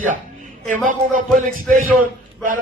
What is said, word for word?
Emakunga polling station.